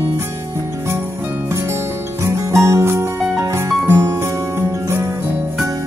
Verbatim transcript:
(no speech)